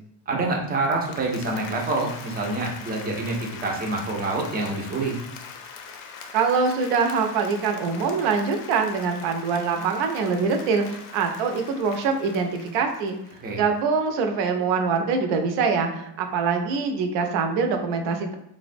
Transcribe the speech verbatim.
Ada nggak cara supaya bisa naik level? Misalnya belajar identifikasi makhluk laut yang lebih sulit. Kalau sudah hafal ikan umum, lanjutkan dengan panduan lapangan yang lebih detail atau ikut workshop identifikasi. Oke. Gabung survei ilmuwan warga juga bisa ya, apalagi jika sambil dokumentasi